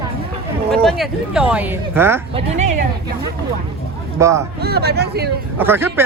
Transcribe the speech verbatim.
มันเบิ่งอย่างคือจ่อยฮะวันที่นี่ยังนักบวชบ่เออบัดนั้นสิเอาข่อยขึ้น